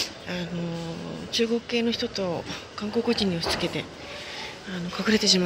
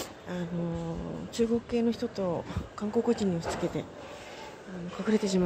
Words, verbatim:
あの中国系の人と韓国人に押しつけてあの隠れてしま